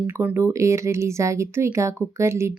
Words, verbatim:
ಅಂದ್ಕೊಂಡು air release ಆಗಿತ್ತು. ಈಗ ಕುಕ್ಕರ್ ಲಿಡ್